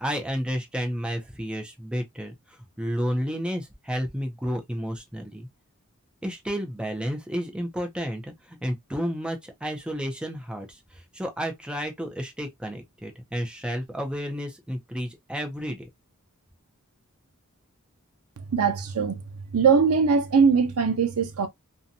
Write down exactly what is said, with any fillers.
I understand my fears better. Loneliness helped me grow emotionally. Still, balance is important, and too much isolation hurts. So I try to stay connected, and self awareness increase every day. That's true. Loneliness in mid twenties is common.